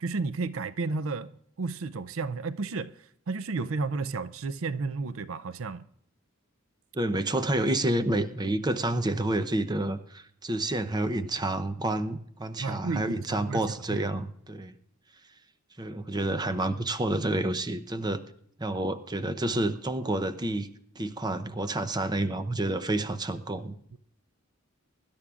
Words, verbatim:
就是你可以改变它的故事走向。哎，不是，它就是有非常多的小支线任务，对吧？好像。对，没错，它有一些每每一个章节都会有自己的支线，还有隐藏关关啊，卡，对，还有隐藏 隐藏关 B O S S 卡，这样。对，所以我觉得还蛮不错的这个游戏，真的让我觉得这是中国的第一第一款国产三 A 嘛，我觉得非常成功。